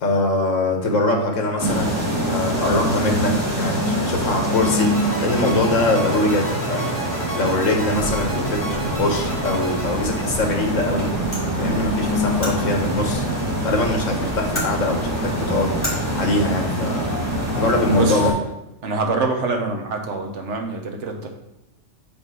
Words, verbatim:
آه تجربها كده مثلا، آه تقربها منك، يعني تشوفها على كرسي، لأن الموضوع ده ضروري جدا. لو الرجل مثلا بتخش أو لو إذا تحسها بعيدة أوي، يعني مفيش مساحة تقعد فيها في النص، غالبا مش هترتاح في القعدة أو مش هتحتاج تقعد عليها يعني. فجرب الموضوع ده. انا هجربه حالا وانا معاك اهو. تمام، هي كده كده